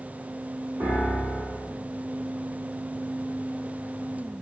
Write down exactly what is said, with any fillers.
(no speech)